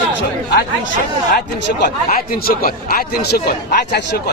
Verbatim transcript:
তিনশো, আয় তিনশো, আয় তিনশো কর, আয় তিনশো কর, আয় তিনশো কর, আয় চারশো কর।